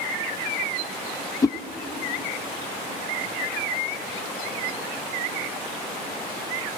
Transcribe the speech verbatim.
(no speech)